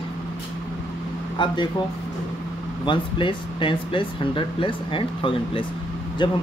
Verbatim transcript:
अब देखो ones place, tens place, hundred place and thousand place. जब हम